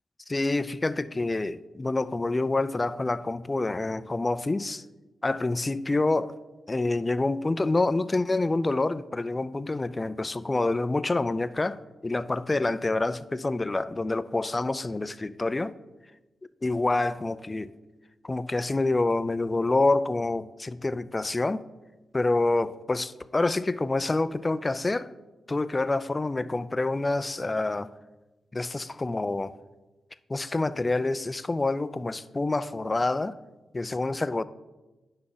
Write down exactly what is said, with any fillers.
Sí, fíjate que, bueno, como yo igual trabajo en la compu en home office, al principio eh, llegó un punto, no, no tenía ningún dolor, pero llegó un punto en el que me empezó como a doler mucho la muñeca y la parte del antebrazo, que es donde, la, donde lo posamos en el escritorio, igual como que, como que así medio, medio dolor, como cierta irritación, pero pues ahora sí que como es algo que tengo que hacer, tuve que ver la forma, me compré unas ah, de estas como no sé qué material es, es como algo como espuma forrada, que según es ergot.